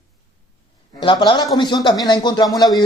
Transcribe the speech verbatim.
La palabra comisión también la encontramos en la Biblia.